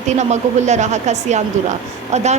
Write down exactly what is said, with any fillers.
Tina maghuhula raha kasi andura. Adan